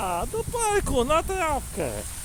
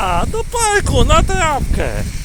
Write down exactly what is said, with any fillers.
A, do parku, na trawkę.